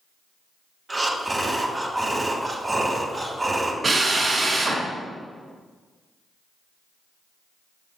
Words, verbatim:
(no speech)